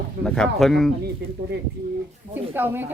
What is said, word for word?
นะครับเพิ่นอันนี้เป็นตัวเลขที่สิบเก้าไหม